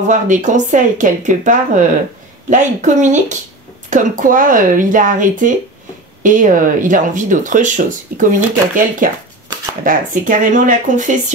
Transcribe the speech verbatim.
avoir des conseils quelque part. Euh, là, il communique comme quoi euh, il a arrêté et euh, il a envie d'autre chose. Il communique à quelqu'un. Eh ben, c'est carrément la confession.